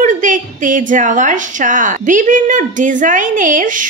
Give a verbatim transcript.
দেখতে যাওয়ার স্বাদ। বিভিন্ন ডিজাইনের